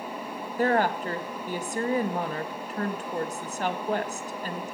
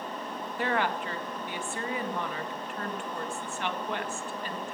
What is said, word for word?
Thereafter, the Assyrian monarch turned towards the southwest and